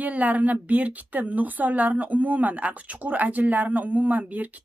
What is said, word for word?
Yerlarini berkitib, nuqsonlarni umuman, chuqur ajinlarni umuman berkitib